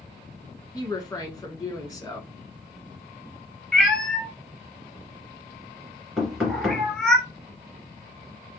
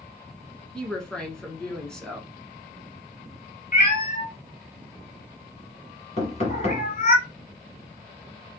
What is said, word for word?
He refrained from doing so.